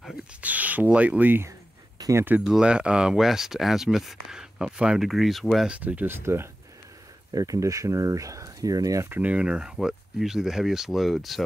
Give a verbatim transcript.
slightly canted le uh, west, azimuth about five degrees west. I just uh, air conditioner here in the afternoon, or what usually the heaviest load. So